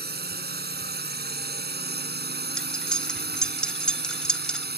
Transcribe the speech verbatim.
(no speech)